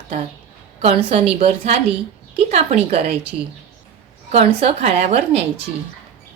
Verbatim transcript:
कणसं निबर झाली की कापणी करायची. कणसं खाळ्यावर न्यायची.